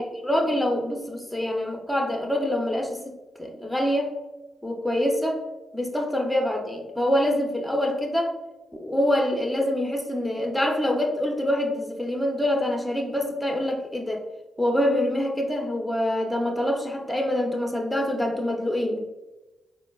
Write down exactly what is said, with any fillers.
الراجل لو بص بص يعني قاعدة الراجل لو ملقاش الست غالية وكويسة بيستهتر بيها بعدين، فهو لازم في الاول كده هو ال- لازم يحس ان انت عارف لو جيت قلت لواحد في اليومين دولت انا شريك بس بتاع يقول لك ايه ده، هو ابويا بيرميها كده، هو ده ما طلبش حتى قايمه، ده انتوا ما صدقتوا، ده انتوا مدلوقين.